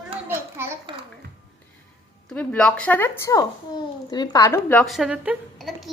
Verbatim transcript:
তুমি ব্লগ সাজাচ্ছ? তুমি পারো ব্লগ সাজাতে?